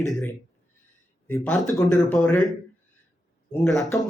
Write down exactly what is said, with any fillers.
இடுகிறேன். இதை பார்த்து கொண்டிருப்பவர்கள், உங்கள் அக்கம்